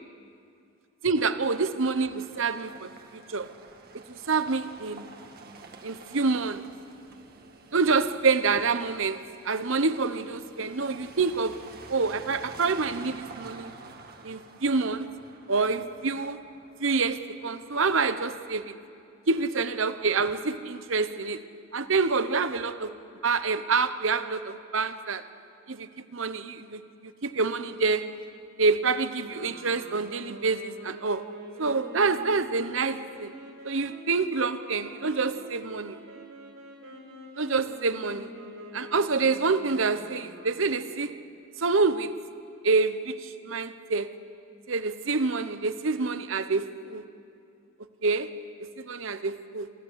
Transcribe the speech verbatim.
think that, oh, this money will serve me for the future. It will serve me in in few months. Don't just spend at that moment. As money comes, you don't spend. No, you think of, oh, I, I probably might need this money in few months or in few few years to come. So how about I just save it? Keep it, so I know that, okay, I will receive interest in it. And thank God, we have a lot of uh, um, app, we have a lot of banks that if you keep money, you, you, you keep your money there, they probably give you interest on daily basis and all. So that's that's a nice thing. So you think long term, you don't just save money. Don't just save money. And also there's one thing that I say, they say they see someone with a rich mindset, say they see money, they see money as a fool. Okay? They see money as a fool.